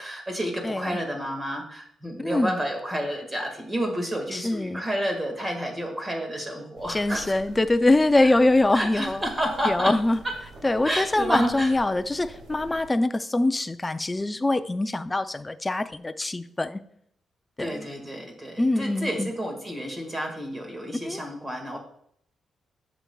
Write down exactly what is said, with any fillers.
而且一个不快乐对。的妈妈，嗯，没有办嗯。法有快乐的家庭，因为不是有句俗语，是。快乐的太太就有快乐的生活。先生，对对对对对，有有有有有。对，我觉得这个蛮是吗？重要的，就是妈妈的那个松弛感，其实是会影响到整个家庭的气氛。对。对对对对，嗯这这也是嗯嗯。跟我自己原生家庭有有一些嗯哼。相关哦。